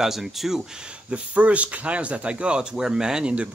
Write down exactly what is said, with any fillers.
two thousand two. The first clients that I got were men in the